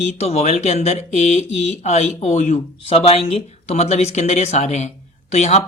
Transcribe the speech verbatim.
ई तो वोवेल के अंदर ए ई आई ओ यू सब आएंगे, तो मतलब इसके अंदर ये सारे हैं। तो यहाँ